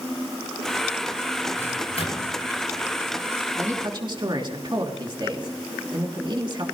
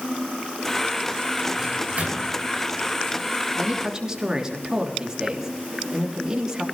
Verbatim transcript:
Many touching stories are told of these days, and if the meetings help